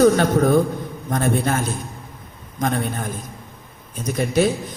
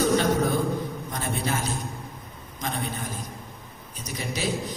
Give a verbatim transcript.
ఉన్నప్పుడు మనం వినాలి మనం వినాలి ఎందుకంటే